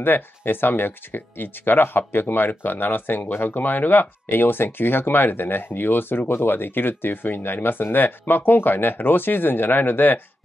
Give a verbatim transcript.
で、さんびゃくいちからはっぴゃくマイル区間ななせんごひゃくマイルがよんせんきゅうひゃくマイルでね、利用することができるっていう風になりますんで、まあ今回ね、ローシーズンじゃないので、